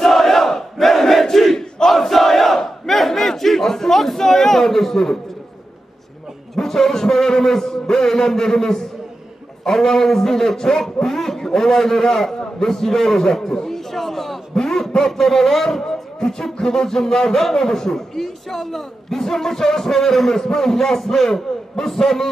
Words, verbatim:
Aksaya Mehmetçik, Aksaya Mehmetçik, Aksaya. Kardeşlerim, bu çalışmalarımız, bu eylemlerimiz Allah'ın izniyle çok büyük olaylara vesile olacaktır. İnşallah. Büyük patlamalar küçük kıvılcımlardan oluşur. İnşallah. Bizim bu çalışmalarımız, bu ihlaslı, bu samimi